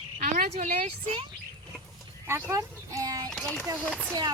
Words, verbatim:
আমরা চলে এসেছি এখন। এইটা হচ্ছে